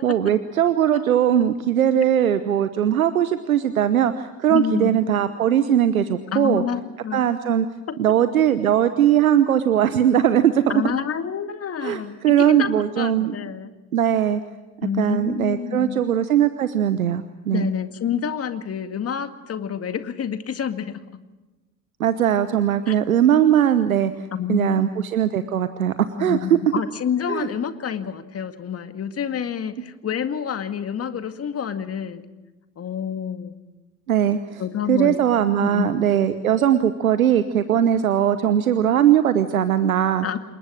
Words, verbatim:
뭐 외적으로 좀 기대를 뭐 좀 하고 싶으시다면 그런 음. 기대는 다 버리시는 게 아. 좋고 약간 좀 너드 너디한 거 좋아하신다면 좀 아. 느낌 그런 뭐 있다. 좀 네. 네. 약간 네 그런 음. 쪽으로 생각하시면 돼요. 네. 네네. 진정한 그 음악적으로 매력을 느끼셨네요. 맞아요. 정말 그냥 음악만 네 아. 그냥 보시면 될 것 같아요. 음. 아 진정한 음악가인 것 같아요 정말. 요즘에 외모가 아닌 음악으로 승부하는 어. 네. 저도 한번 그래서 이제 아마 네. 네 여성 보컬이 객원에서 정식으로 합류가 되지 않았나. 아.